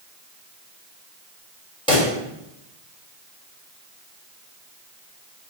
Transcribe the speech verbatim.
(no speech)